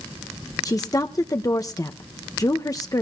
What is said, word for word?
She stopped at the doorstep, drew her skirt